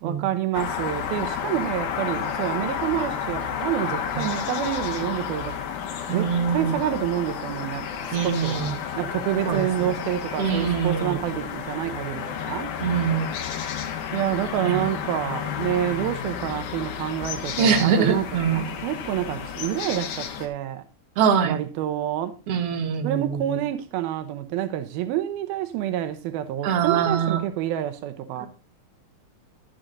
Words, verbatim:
わかります。で、しかもね、やっぱりそうアメリカの話は多分絶対みっかぶりに読んでくれば絶対下がると思うんですよね。少しなんか特別運動してるとか、そういうスポーツマン限りじゃない限りとか。いやだからなんかね、どうしようかなって今考えてて、あとなんか結構なんかイライラしちゃって。はい。割と、うそれも更ん。年期かなと思って、なんか自分に対してもイライラするけど、夫に対してもあ結構イライラしたりとか